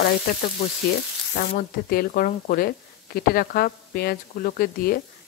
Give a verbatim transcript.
কড়াইটাতে বসিয়ে তার মধ্যে তেল গরম করে কেটে রাখা পেঁয়াজগুলোকে দিয়ে